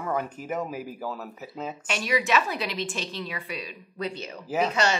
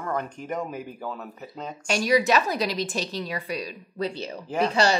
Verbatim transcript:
on keto, maybe going on picnics. And you're definitely going to be taking your food with you. Yeah. Because